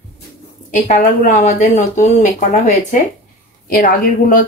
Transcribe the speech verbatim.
এই কালারগুলো আমাদের নতুন মেক করা হয়েছে, এর আগের গুলো